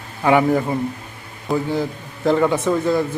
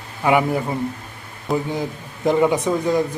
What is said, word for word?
আর আমি এখন ওই যে তেল কাটাচ্ছে ওই জায়গায়